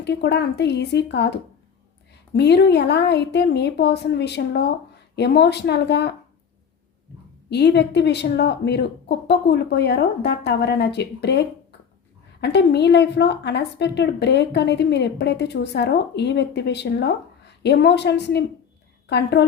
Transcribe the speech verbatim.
కి కూడా అంత ఈజీ కాదు. మీరు ఎలా అయితే మీ పర్సన్ విషయంలో ఎమోషనల్గా ఈ వ్యక్తి విషయంలో మీరు కుప్ప కూలిపోయారో, దట్ టవర్ ఎనర్జీ బ్రేక్ అంటే మీ లైఫ్లో అన్ఎక్స్పెక్టెడ్ బ్రేక్ అనేది మీరు ఎప్పుడైతే చూసారో ఈ వ్యక్తి విషయంలో ఎమోషన్స్ని కంట్రోల్